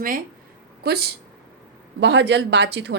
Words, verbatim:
में कुछ बहुत जल्द बातचीत होने